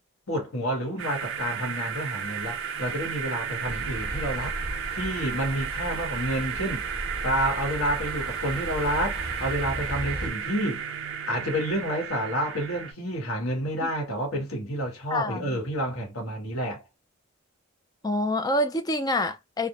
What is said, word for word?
ปวดหัวหรือวุ่นวายกับการทำงานเพื่อหาเงินแล้วเราจะได้มีเวลาไปทำอย่างอื่นที่เรารักที่มันมีค่ามากกว่าเงินเช่นเราเอาเวลาไปอยู่กับคนที่เรารักเอาเวลาไปทำในสิ่งที่อาจจะเป็นเรื่องไร้สาระเป็นเรื่องที่หาเงินไม่ได้แต่ว่าเป็นสิ่งที่เราชอบเองเออค่ะพี่วางแผนประมาณนี้แหละอ๋อเออที่จริงอ่ะไอ